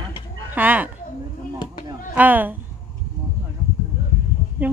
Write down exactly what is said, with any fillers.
hả ờ